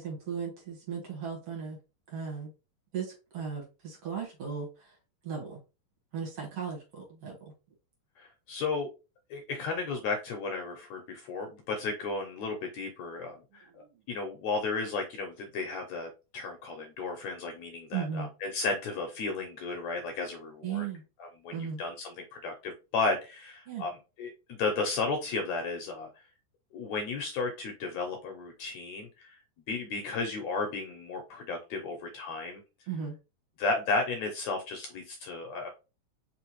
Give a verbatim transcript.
influences mental health on a um, phys- uh, physiological level, on a psychological level. So it, it kind of goes back to what I referred before, but to go in a little bit deeper. Um, uh, you know, while there is like you know th- they have the term called endorphins, like meaning that um, Hmm. incentive of feeling good, right? Like as a reward Yeah. um, when you've Hmm. done something productive. But Yeah. um, it, the the subtlety of that is uh, when you start to develop a routine, be, because you are being more productive over time. Hmm. That that in itself just leads to uh,